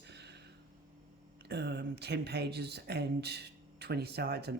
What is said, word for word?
um, ten pages and twenty sides, and